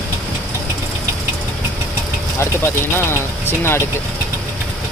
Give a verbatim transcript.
அடுத்து பார்த்தீங்கன்னா சின்ன அடுக்கு